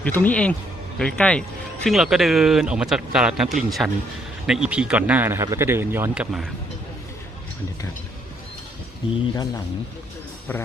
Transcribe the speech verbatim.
อยู่ตรงนี้เองใกล้ๆซึ่งเราก็เดินออกมาจากตลาดน้ำตลิ่งชันใน อี พี ก่อนหน้านะครับแล้วก็เดินย้อนกลับมาบรรยากาศนี่ด้านหลัง